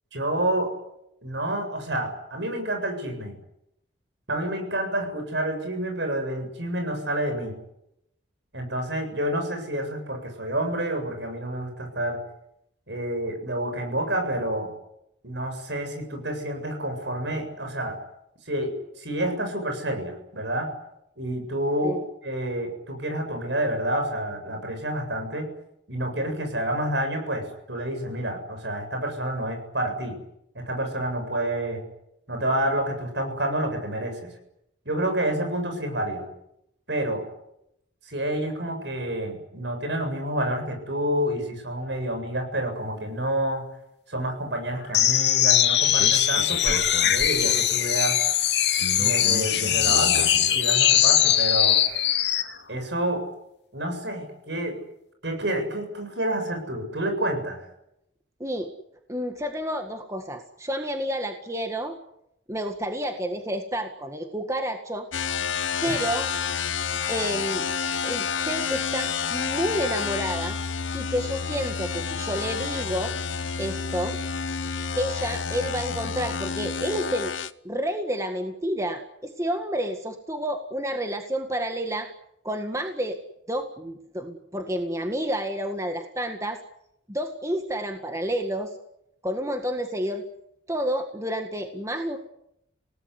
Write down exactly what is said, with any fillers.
Yo, no, o sea, a mí me encanta el chisme. A mí me encanta escuchar el chisme, pero el chisme no sale de mí. Entonces, yo no sé si eso es porque soy hombre o porque a mí no me gusta estar eh, de boca en boca, pero no sé si tú te sientes conforme, o sea, si, si ella está súper seria, ¿verdad? Y tú, Sí. eh, tú quieres a tu amiga de verdad, o sea, la aprecias bastante y no quieres que se haga más daño, pues tú le dices, mira, o sea, esta persona no es para ti, esta persona no puede, no te va a dar lo que tú estás buscando, lo que te mereces. Yo creo que ese punto sí es válido, pero si ella es como que no tiene los mismos valores que tú y si son medio amigas, pero como que no son más compañeras que amigas y no comparten This is tanto, a pues yo telephone. diría que tú veas Do not desde, mention desde la the banca y veas lo que pase, pero eso, no sé, ¿qué, qué, quiere- qué, qué quieres hacer tú? ¿Tú le cuentas? Y mm, yo tengo dos cosas. Yo a mi amiga la quiero, me gustaría que deje de estar con el cucaracho, pero eh, eh, sé que está muy enamorada y que yo siento que si yo le digo esto, ella, él va a encontrar, porque él es el rey de la mentira. Ese hombre sostuvo una relación paralela con más de dos, porque mi amiga era una de las tantas, dos Instagram paralelos, con un montón de seguidores, todo durante más de